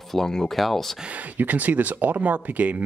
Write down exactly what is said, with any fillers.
far-flung locales. You can see this Audemars Piguet